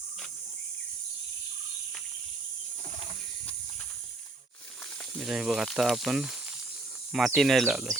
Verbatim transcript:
बघ आता आपण माती न्यायला आलोय.